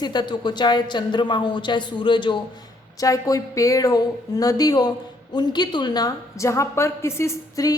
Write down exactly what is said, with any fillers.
तत्व को, चाहे चंद्रमा हो, चाहे सूरज हो, चाहे कोई पेड़ हो, नदी हो, उनकी तुलना जहाँ पर किसी स्त्री